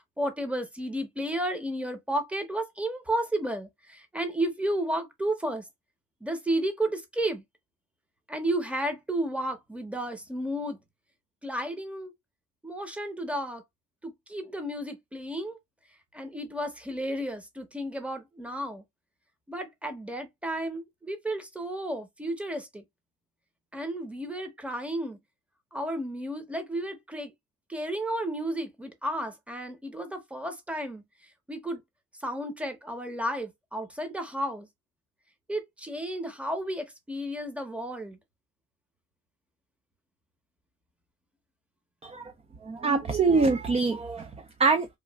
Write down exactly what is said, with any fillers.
Portable C D player in your pocket was impossible, and if you walked too fast, the C D could skip, and you had to walk with the smooth gliding motion to the to keep the music playing. And it was hilarious to think about now, but at that time we felt so futuristic, and we were crying our music like we were cra- carrying our music with us, and it was the first time we could soundtrack our life outside the house. It changed how we experience the world. Absolutely. And